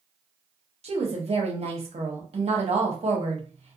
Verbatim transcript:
She was a very nice girl, and not at all forward,